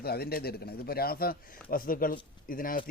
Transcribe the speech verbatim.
അതിൻ്റെ ഇത് എടുക്കണം. ഇതിപ്പോൾ രാസ വസ്തുക്കൾ ഇതിനകത്ത്